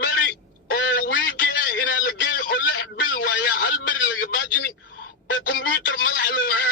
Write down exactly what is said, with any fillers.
beri oo wiigiga ina la geeyo oo lix bil waaya hal beri laga baajini oo computer madax loo